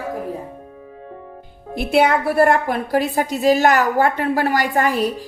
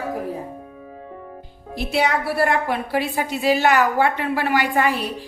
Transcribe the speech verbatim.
करूया. इथे अगोदर आपण कढीसाठी जे ला वाटण बनवायचं आहे